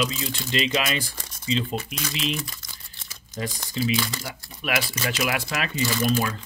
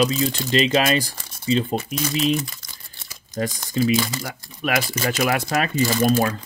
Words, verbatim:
W today, guys. Beautiful Eevee. That's going to be last. Is that your last pack? You have one more.